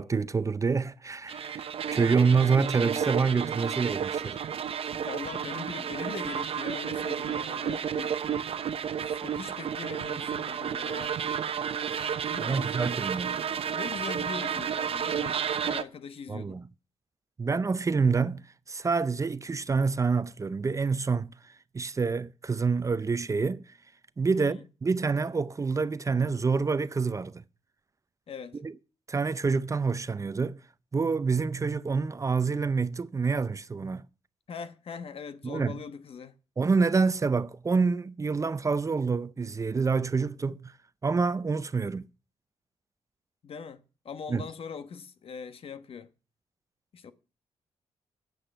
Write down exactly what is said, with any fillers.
aktivite olur diye. Çocuğu ondan sonra terapiste falan götürmesi gerekmiştir. Vallahi. Ben o filmden sadece iki üç tane sahne hatırlıyorum. Bir en son işte kızın öldüğü şeyi. Bir de bir tane okulda bir tane zorba bir kız vardı. Evet. Bir tane çocuktan hoşlanıyordu. Bu bizim çocuk onun ağzıyla mektup mu ne yazmıştı buna? Heh, heh, evet Değil mi? zorbalıyordu kızı. Onu nedense bak on yıldan fazla oldu izleyeli. Daha çocuktum. Ama unutmuyorum. Değil mi? Ama ondan Evet. sonra o kız e, şey yapıyor. İşte